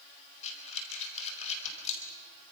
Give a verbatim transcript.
(no speech)